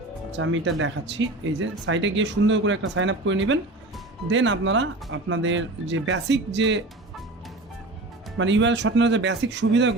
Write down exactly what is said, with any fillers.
আচ্ছা আমি এটা দেখাচ্ছি, এই যে সাইটে গিয়ে সুন্দর করে একটা সাইন আপ করে নেবেন। দেন আপনারা আপনাদের যে বেসিক যে মানে ইউআরএল শর্টনারের যে বেসিক সুবিধাগুলো